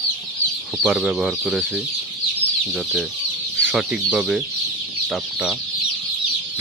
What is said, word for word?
Hooper ব্যবহার করেছি যাতে সঠিকভাবে তাপটা